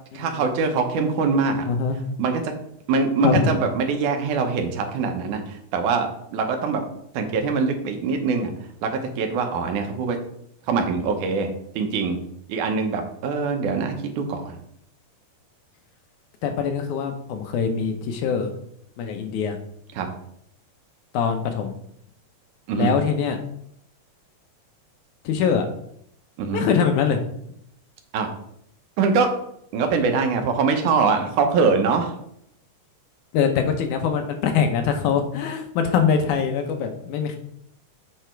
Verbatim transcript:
ถ้า culture เขาเข้มข้นมากอะ อือฮึ มันก็จะ มัน มันก็จะแบบไม่ได้แยกให้เราเห็นชัดขนาดนั้นนะ แต่ว่าเราก็ต้องแบบสังเกตให้มันลึกไปอีกนิดหนึ่งอะ เราก็จะเก็ตว่า อ๋อ อันเนี้ยเขาพูดว่า เขาหมายถึงโอเค จริง ๆ อีกอันหนึ่งแบบ เออ เดี๋ยวนะคิดดูก่อน แต่ประเด็นก็คือว่าผมเคยมี teacher มาจากอินเดีย ครับ ตอนประถม อือฮึ แล้วทีเนี้ย teacher อะ อือฮึ ไม่เคยทำแบบนั้นเลย อ้าว มันก็ มันก็เป็นไปได้ไง เพราะเขาไม่ชอบอะ เขาเขินเนาะ เออ แต่ก็จริงนะ เพราะมัน มันแปลกนะ ถ้าเขามาทำในไทยแล้วก็แบบไม่มี